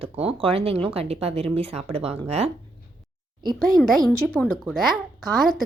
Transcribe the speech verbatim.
இருக்கும். குழந்தைங்களும் கண்டிப்பாக விரும்பி சாப்பிடுவாங்க. இப்போ இந்த இஞ்சி பூண்டு கூட காரத்துக்கு